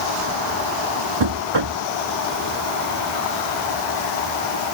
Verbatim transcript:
(no speech)